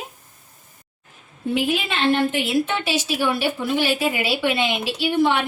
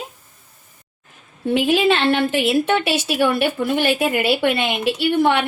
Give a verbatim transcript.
మిగిలిన అన్నంతో ఎంతో టేస్టీగా ఉండే పునుగులు అయితే రెడీ అయిపోయినాయండి. ఇవి మార్నింగ్